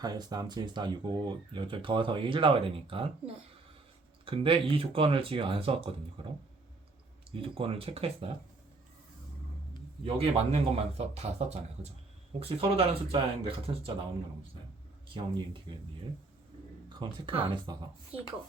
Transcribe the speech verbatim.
팔, 삼, 칠, 사, 육, 오 여기 더해서 일 나와야 되니까. 네. 근데 이 조건을 지금 안 썼거든요. 그럼 이 조건을 체크했어요? 여기에 맞는 것만 써, 다 썼잖아요. 그죠? 혹시 서로 다른 숫자인데 같은 숫자 나오는 건 없어요? 기억, 니은, 디귿, 리을 그건 체크를 아, 안 했어서. 이거